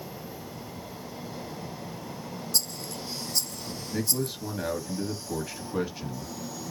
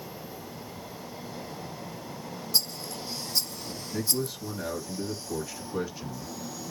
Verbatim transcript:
Nicholas went out into the porch to question him.